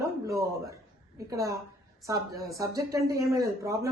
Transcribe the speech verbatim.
Blow over. ఇక్కడ sub subject అంటే ఏమీ లేదు, ప్రాబ్లం